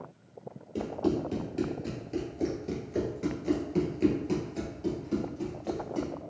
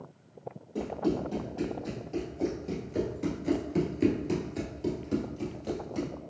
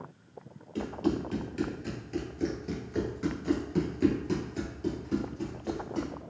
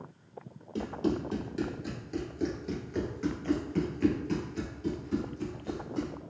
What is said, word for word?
(no speech)